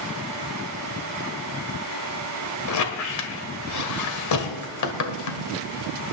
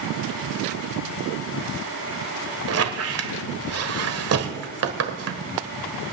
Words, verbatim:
(no speech)